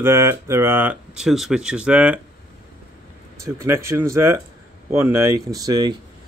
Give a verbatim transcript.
There, there are two switches there, two connections there. One there you can see